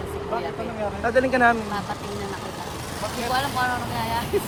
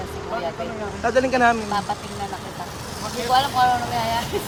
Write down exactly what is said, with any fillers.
Bakit? Anong nangyari? Dadaling ka namin. Papatingnan na kita. Hindi ko alam kung ano nangyayari.